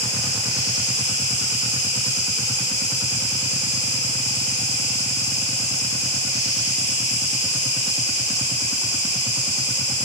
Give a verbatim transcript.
(no speech)